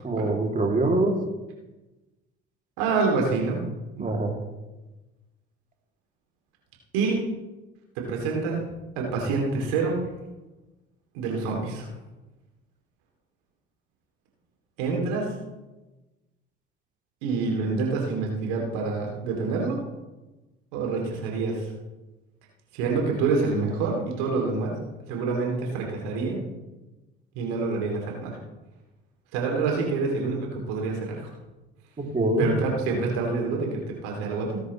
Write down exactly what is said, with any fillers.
Como microbiomas. Algo así, ¿no? Ajá. Y te presenta al paciente cero de los zombies. Entras y lo intentas investigar para detenerlo, o rechazarías, siendo que tú eres el mejor y todos los demás seguramente fracasarían y no lograrían hacer nada. O sea, ahora sí que eres el único que podría hacer algo. Okay. Pero claro, siempre está el riesgo de que te pase algo a ti.